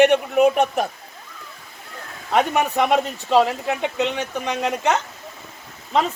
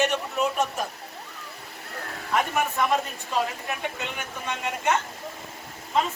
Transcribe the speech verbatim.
ఏదో ఒకటి లోటు వస్తుంది, అది మనం సమర్థించుకోవాలి. ఎందుకంటే పిల్లనిస్తున్నాం కనుక మనం